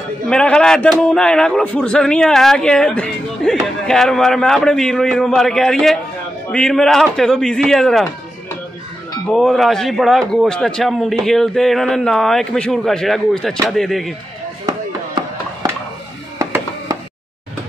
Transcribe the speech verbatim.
मेरा ख्याल है इधर ना इन्होंने को फुरसत नहीं है कि खैर मुबारक मैं अपने वीर को ईद मुबारक कह रही है। वीर मेरा हफ्ते तो बिजी है जरा, बहुत राशि बड़ा गोश्त अच्छा मुंडी खेलते इन्होंने ना एक मशहूर कर छड़ा गोश्त अच्छा दे दे के।